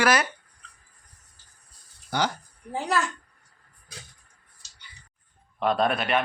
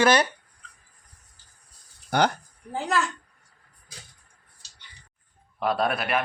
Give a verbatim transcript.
रहे हैं? हाँ नहीं ना आधार है